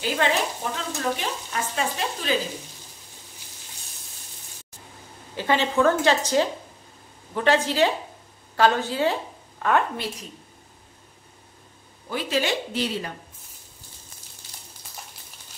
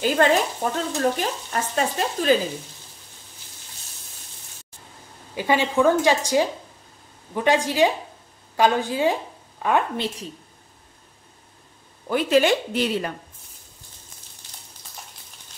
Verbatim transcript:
এইবারে পটলগুলোকে আস্তে আস্তে তুলে নেবে। এখানে ফোড়ন যাচ্ছে গোটা জিরে, কালো জিরে আর মেথি, ওই তেলেই দিয়ে দিলাম।